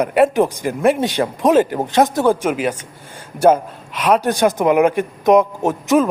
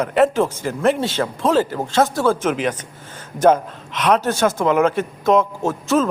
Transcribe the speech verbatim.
antioxidant, magnesium, folate এবং স্বাস্থ্যকর চর্বি আছে, যা হার্টের স্বাস্থ্য ভালো রাখে, ত্বক ও চুল